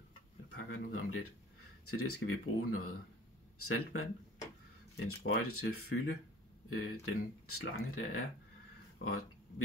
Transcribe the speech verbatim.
Jeg pakker den ud om lidt. Til det skal vi bruge noget saltvand, en sprøjte til at fylde øh, den slange der er, og